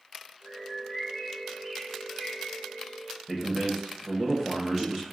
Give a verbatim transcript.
They convinced the little farmers it was